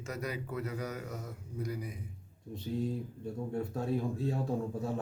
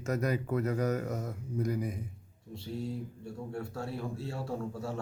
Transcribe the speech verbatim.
ਤਾਂ ਜਾਂ ਇੱਕੋ ਜਗ੍ਹਾ ਮਿਲੇ ਨੇ ਇਹ? ਤੁਸੀਂ ਜਦੋਂ ਗ੍ਰਿਫਤਾਰੀ ਹੁੰਦੀ ਆ ਤੁਹਾਨੂੰ ਪਤਾ